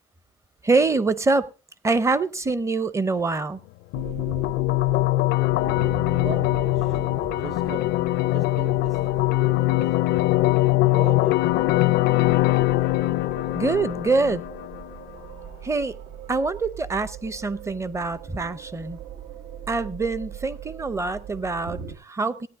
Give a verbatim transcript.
Hey, what's up? I haven't seen you in a while. Not much. Just have just been busy. How have you been? Good, good. Hey, I wanted to ask you something about fashion. I've been thinking a lot about how people